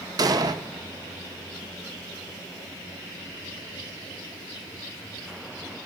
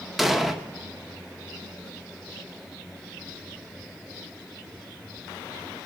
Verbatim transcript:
(no speech)